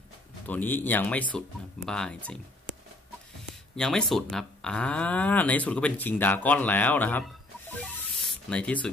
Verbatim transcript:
ตัวนี้ยังไม่สุดนะบ้าจริงยังไม่สุดนะครับอ่าในที่สุดก็เป็นคิงดากอนแล้วนะครับในที่สุด